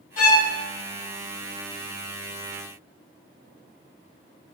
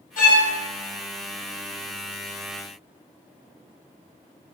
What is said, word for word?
(no speech)